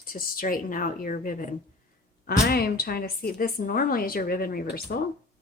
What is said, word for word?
to straighten out your ribbon. I'm trying to see, this normally is your ribbon reversal.